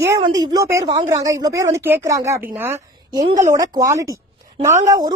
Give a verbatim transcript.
ஏன் வந்து இவ்ளோ பேர் வாங்குறாங்க, இவ்ளோ பேர் வந்து கேக்குறாங்க அப்படின்னா எங்களோட குவாலிட்டி. நாங்க ஒரு